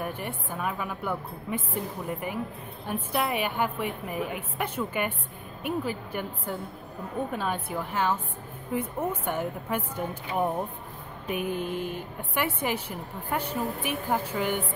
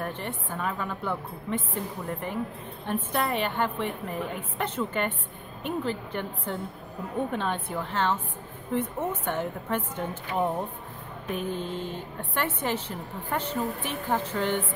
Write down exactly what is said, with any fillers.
And I run a blog called Miss Simple Living, and today I have with me a special guest, Ingrid Jensen from Organise Your House, who is also the president of the Association of Professional Declutterers